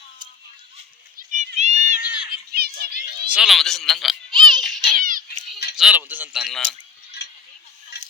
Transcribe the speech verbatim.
Sao là một cái sân tán vậy? Sao là một cái sân tán là